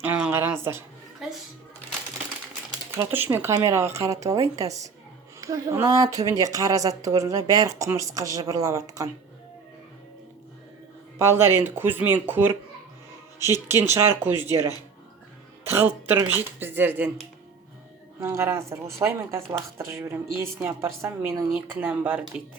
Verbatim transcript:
Ана қараңыздар. Қайсы? Тұра тұршы, мен камераға қаратып алайын тәс. Ана түбінде қара затты көрдіңіз бе? Бәрі құмырсқа жыбырлап атқан. Балдар енді көзмен көріп жеткен шығар көздері. Тығылып тұрып жет біздерден. Мына қараңыздар, осылай мен қазір лақтырып жіберем. Иесіне апарсам, менің не кінәм бар дейді.